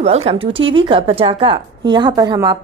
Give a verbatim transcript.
Welcome to TV का पटाखा। यहाँ पर हम आप